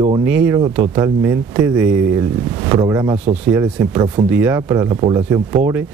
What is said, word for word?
Pionero totalmente de programas sociales en profundidad para la población pobre.